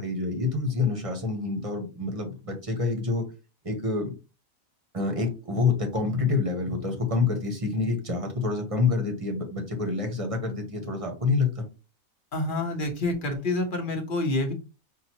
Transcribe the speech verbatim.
ही जो है ये थोड़ी-सी अनुशासनहीनता और मतलब बच्चे का एक जो एक अ, एक वो होता है कॉम्पिटिटिव लेवल होता है, उसको कम करती है, सीखने की एक चाहत को थोड़ा-सा कम कर देती है, ब बच्चे को रिलैक्स ज़्यादा कर देती है, थोड़ा-सा आपको नहीं लगता? अ, हाँ, देखिए करती तो, पर मेरे को ये भी